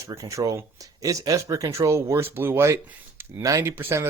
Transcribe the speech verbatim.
Esper Control. Is Esper Control worse blue-white? ninety percent of